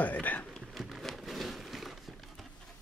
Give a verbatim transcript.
side.